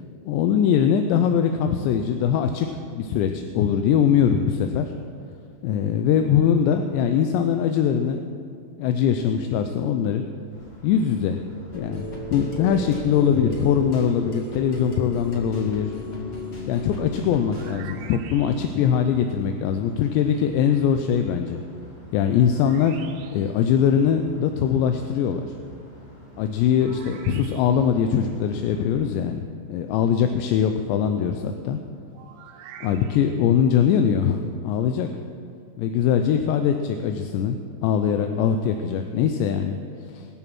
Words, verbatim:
Onun yerine daha böyle kapsayıcı, daha açık bir süreç olur diye umuyorum bu sefer. Ee, ve bunun da yani insanların acılarını, acı yaşamışlarsa onları yüz yüze, yani bu her şekilde olabilir. Forumlar olabilir, televizyon programları olabilir. Yani çok açık olmak lazım. Toplumu açık bir hale getirmek lazım. Bu Türkiye'deki en zor şey bence. Yani insanlar e, acılarını da tabulaştırıyorlar. Acıyı işte sus ağlama diye çocukları şey yapıyoruz yani. E, ağlayacak bir şey yok falan diyoruz hatta. Halbuki onun canı yanıyor. Ağlayacak. Ve güzelce ifade edecek acısını. Ağlayarak, ağıt yakacak. Neyse yani.